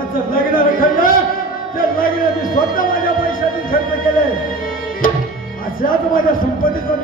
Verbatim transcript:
लग्न रखडलं ते लग्न मी स्वतः माझ्या पैशातून खर्च केले. अशाच माझ्या संपत्तीचा